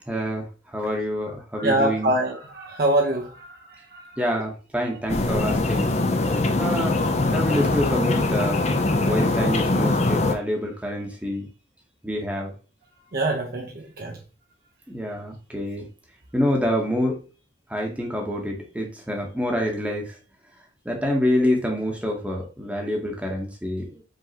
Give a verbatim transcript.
Uh, how are you? How are you Yeah, doing? fine. How are you? Yeah, fine. Thanks for asking. Uh, I will discuss about uh, why time is most valuable currency we have. Yeah, definitely you can. Yeah, okay. You know, the more I think about it, it's uh, more I realize that time really is the most of uh, valuable currency.